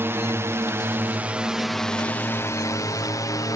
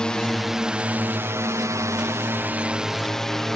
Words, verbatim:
(no speech)